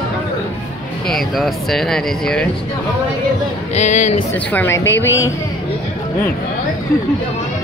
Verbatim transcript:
Here you go, sir. That is yours. And this is for my baby. Mm.